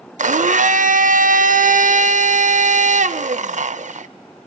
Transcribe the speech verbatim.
(no speech)